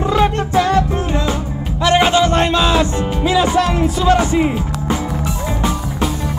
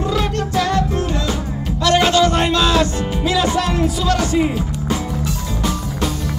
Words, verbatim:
arigatou gozaimasu. Minasan, subarashi.